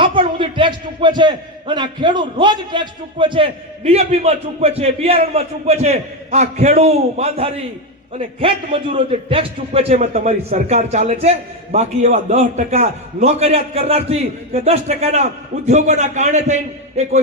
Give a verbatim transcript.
પણ સુધી ટેક્સ ચૂકવે છે અને આ ખેડૂત રોજ ટેક્સ ચૂકવે છે, ડીએપી માં ચૂકવે છે, બિયારણમાં ચૂકવે છે. આ ખેડૂત માલધારી અને ખેત મજૂરો જે ટેક્સ ચૂકવે છે એમાં તમારી સરકાર ચાલે છે. બાકી એવા દસ ટકા નોકરિયાત કરનારથી કે દસ ટકાના ઉદ્યોગોના કારણે થઈને એ કોઈ